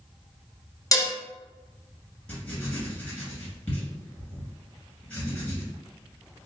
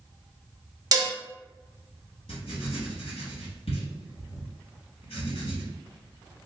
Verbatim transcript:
(no speech)